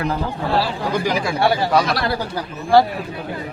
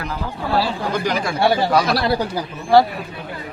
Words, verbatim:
కొద్దిగా